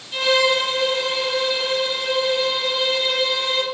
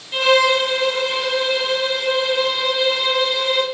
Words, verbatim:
(no speech)